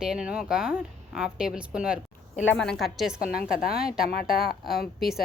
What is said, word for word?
తేనెను ఒక half table spoon వరకు ఇలా మనం కట్ చేసుకున్నాం కదా టమాటా పీస్